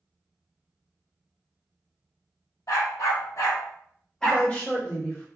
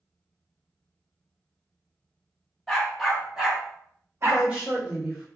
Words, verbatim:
Died shortly before